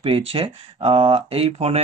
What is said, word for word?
পেয়েছে এই ফোনে